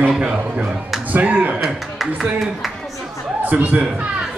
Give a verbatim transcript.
OK 了 ，OK 了，生日哎，你生日是不是？